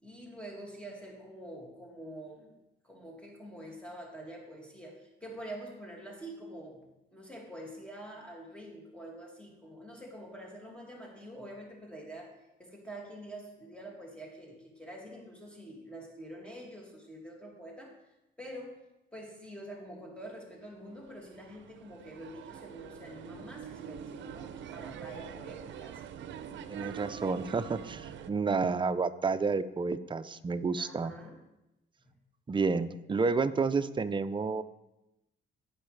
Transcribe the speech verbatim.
y luego sí hacer como, como, como que, como esa batalla de poesía, que podríamos ponerla así, como, no sé, poesía al ring o algo así, como, no sé, como para hacerlo más llamativo, obviamente pues la idea es que cada quien diga, diga la poesía que, que quiera decir, incluso si la escribieron ellos o si es de otro poeta, pero pues sí, o sea, como con todo el respeto al mundo, pero sí la gente como que los niños seguro se animan más y se lo dicen como a batalla de poetas. Tienes razón. Una batalla de poetas, me gusta. Ajá. Bien, luego entonces tenemos